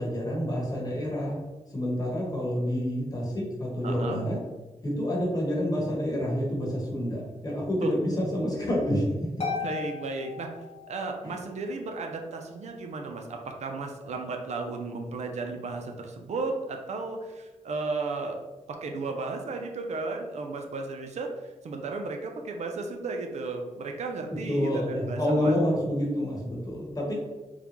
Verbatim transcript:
pelajaran bahasa daerah. Sementara kalau di Tasik atau Jawa Heeh. Barat, itu ada pelajaran bahasa daerah, yaitu bahasa Sunda, yang aku tidak Oh. bisa sama sekali. Baik baik. Nah, eee, Mas sendiri beradaptasinya gimana Mas? Apakah Mas lambat laun mempelajari bahasa tersebut atau, eee, pakai dua bahasa gitu kan, eee, Mas bahasa Indonesia, sementara mereka pakai bahasa Sunda gitu. Mereka ngerti gitu kan Betul, bahasa mau nggak Mas mau harus begitu Mas, betul. Tapi